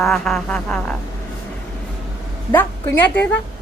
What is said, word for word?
ആ ഹാ ഹാ ഹാ ദാ കുഞ്ഞാറ്റേതാ